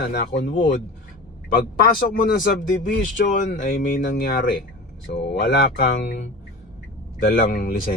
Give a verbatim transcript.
knock on wood, pagpasok mo ng subdivision ay may nangyari. So wala kang dalang lisensya.